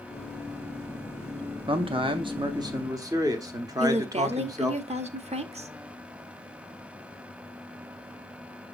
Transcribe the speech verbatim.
Sometimes Murchison was serious and tried to talk himself. You live badly with your thousand francs?